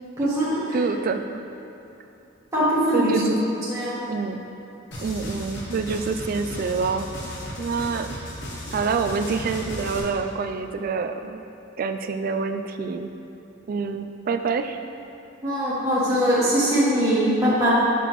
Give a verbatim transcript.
Betul, betul. Setuju. 嗯嗯嗯，这就是现实咯。那好了，我们今天聊了关于这个感情的问题，嗯，拜拜。嗯，好的，谢谢你，拜拜。